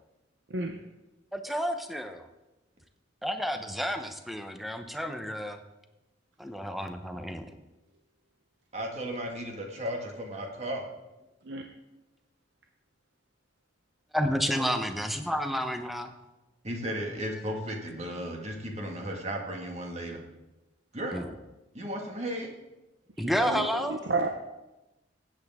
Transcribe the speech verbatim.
Mm. I told you. I got a discernment spirit, girl. I'm telling you, girl. I'm going to honor how I am. I told him I needed a charger for my car. Mm. But she love me, girl. She probably love me, girl. He said it, it's four fifty, but uh, just keep it on the hush. I'll bring you one later. Girl, mm. you want some head? Girl, hello?